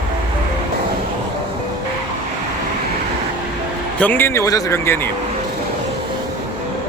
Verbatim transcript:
병개님 오셨어요. 병개님.